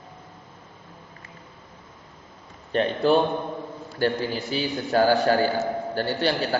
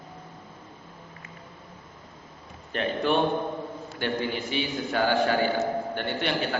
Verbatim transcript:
yaitu definisi secara syariat. Dan itu yang kita